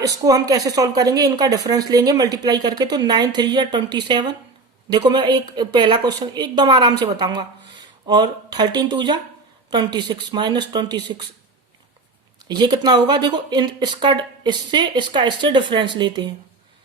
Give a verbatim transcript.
इसको हम कैसे सॉल्व करेंगे, इनका डिफरेंस लेंगे मल्टीप्लाई करके, तो नाइन थ्री या ट्वेंटी सेवन। देखो मैं एक पहला क्वेश्चन एकदम आराम से बताऊंगा। और थर्टीन टू जा twenty six minus twenty six, ये कितना होगा, देखो इन इसका इससे इसका इससे डिफरेंस लेते हैं,